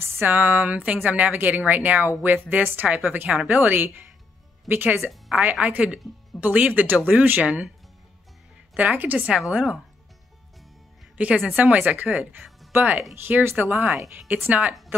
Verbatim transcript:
some things I'm navigating right now with this type of accountability, because I, I could believe the delusion that I could just have a little. Because in some ways I could. But here's the lie. It's not the